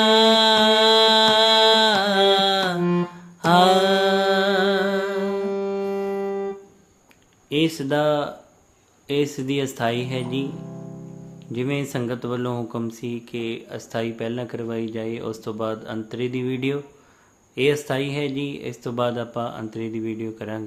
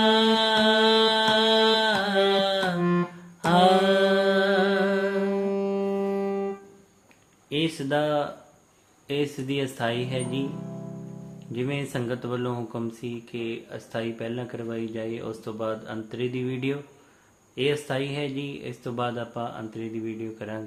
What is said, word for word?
ਇਸ ਦਾ ਇਹ ਸਿੱਧੀ ਅਸਥਾਈ ਹੈ ਜੀ। ਜਿਵੇਂ ਸੰਗਤ ਵੱਲੋਂ ਹੁਕਮ ਸੀ ਕਿ ਅਸਥਾਈ ਪਹਿਲਾਂ ਕਰਵਾਈ ਜਾਏ, ਉਸ ਤੋਂ ਬਾਅਦ ਅੰਤਰੇ ਦੀ ਵੀਡੀਓ। ਇਹ ਅਸਥਾਈ ਹੈ ਜੀ, ਇਸ ਤੋਂ ਬਾਅਦ ਆਪਾਂ ਅੰਤਰੇ ਦੀ ਵੀਡੀਓ ਕਰਾਂਗੇ।